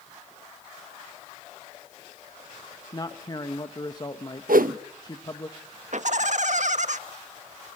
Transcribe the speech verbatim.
not caring what the result might be. Republic